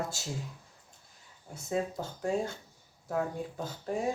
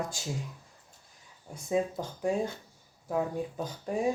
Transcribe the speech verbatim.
Աչի, սև պղպեղ, կարմիր պղպեղ,